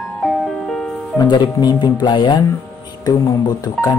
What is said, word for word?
Menjadi pemimpin pelayan itu membutuhkan